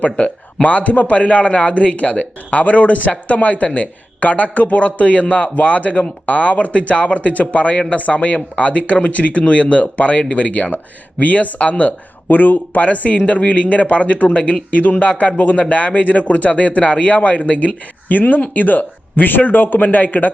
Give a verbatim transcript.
പെട്ട് മാധ്യമ പരിലാളന ആഗ്രഹിക്കാതെ അവരോട് ശക്തമായി തന്നെ കടക്ക് പുറത്ത് എന്ന വാചകം ആവർത്തിച്ചാവർത്തിച്ച് പറയേണ്ട സമയം അതിക്രമിച്ചിരിക്കുന്നു എന്ന് പറയേണ്ടി വരികയാണ്. വി എസ് അന്ന് ഒരു പരസ്യ ഇൻ്റർവ്യൂവിൽ ഇങ്ങനെ പറഞ്ഞിട്ടുണ്ടെങ്കിൽ ഇതുണ്ടാക്കാൻ പോകുന്ന ഡാമേജിനെ കുറിച്ച് അദ്ദേഹത്തിന് അറിയാമായിരുന്നെങ്കിൽ ഇന്നും ഇത് വിഷ്വൽ ഡോക്യുമെൻ്റായി കിട